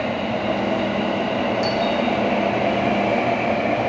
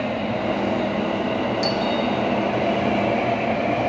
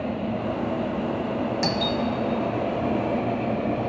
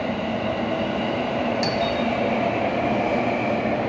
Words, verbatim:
(no speech)